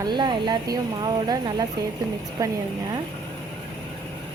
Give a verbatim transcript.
நல்லா எல்லாத்தையும் மாவோட நல்லா சேர்த்து மிக்ஸ் பண்ணிடுங்க.